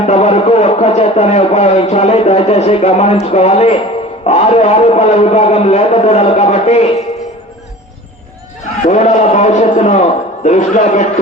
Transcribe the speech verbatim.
వరకు ఒక్క చెత్తనే ఉపయోగించాలి, దయచేసి గమనించుకోవాలి. ఆరు ఆరు పళ్ళ విభాగం లేత దూడలు కాబట్టి దూడల భవిష్యత్తును దృష్టిలో పెట్టి